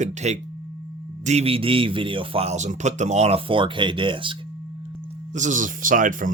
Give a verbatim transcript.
could take D V D video files and put them on a four K disc. This is aside from